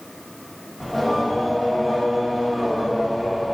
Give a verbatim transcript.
(no speech)